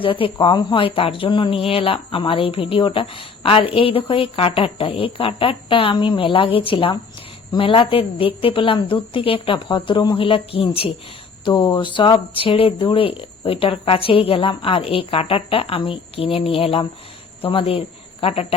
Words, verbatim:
যাতে কম হয় তার জন্য নিয়ে এলাম আমার এই ভিডিওটা। আর এই দেখো এই কাটারটা, এই কাটারটা আমি মেলা গেছিলাম, মেলাতে দেখতে পেলাম দূর থেকে একটা ভদ্র মহিলা কিনছে, তো সব ছেড়ে দূরে ওইটার কাছেই গেলাম আর এই কাটারটা আমি কিনে নিয়ে এলাম। তোমাদের কাটারটা